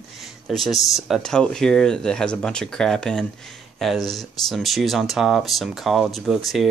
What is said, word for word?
There's just a tote here that has a bunch of crap in. It has some shoes on top, some college books here.